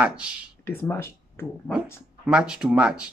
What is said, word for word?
Match. It is match to match. Match to match.